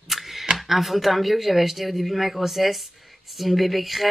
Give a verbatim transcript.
un fond de teint bio que j'avais acheté au début de ma grossesse. C'est une bébé crème.